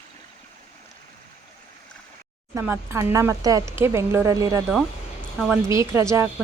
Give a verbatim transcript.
ನಮ್ಮ ಅಣ್ಣ ಮತ್ತು ಅದಕ್ಕೆ ಬೆಂಗಳೂರಲ್ಲಿರೋದು. ಒಂದು ವೀಕ್ ರಜೆ ಹಾಕ್ಬಿಟ್ಟು